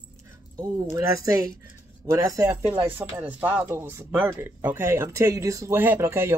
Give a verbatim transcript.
Oh, when I say, when I say I feel like somebody's father was murdered, okay? I'm telling you, this is what happened, okay? Your